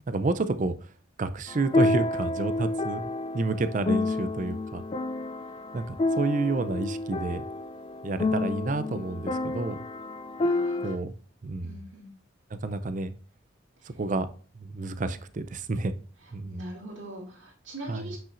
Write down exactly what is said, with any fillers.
なんかもうちょっとこう、学習というか、上達に向けた練習というか、なんかそういうような意識でやれたらいいなと思うんですけど、ああ、こう、ううん、ん。なかなかね、そこが難しくてですね。うん。なるほど。ちなみに、はい。